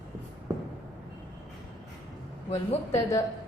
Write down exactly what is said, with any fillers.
والمبتدأ